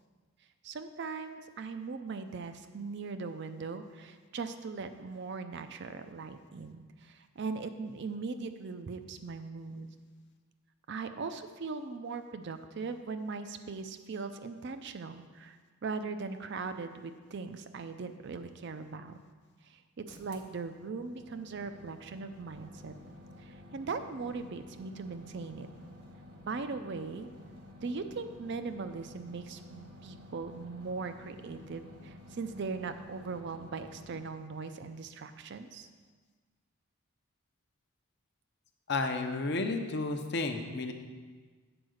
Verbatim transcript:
Sometimes I move my desk near the window just to let more natural light in, and it immediately lifts my mood. I also feel more productive when my space feels intentional rather than crowded with things I didn't really care about. It's like the room becomes a reflection of mindset, and that motivates me to maintain it. By the way, do you think minimalism makes people more creative since they're not overwhelmed by external noise and distractions? I really do think